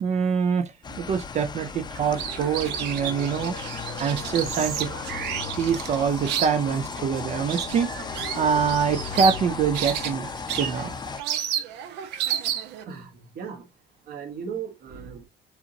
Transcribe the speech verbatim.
Hmm, it was definitely thought-provoking, and you know, I'm still trying to piece all the timelines together. Honestly, uh, it kept me going yesterday. Good night. Yeah, and you know. Um,